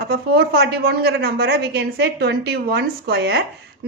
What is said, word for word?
அப்போ four forty-one ங்கிற நம்பரை we can say twenty-one square.